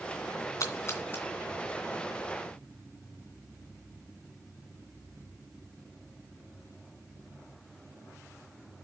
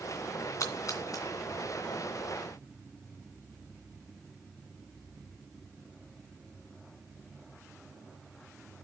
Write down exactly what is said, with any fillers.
(no speech)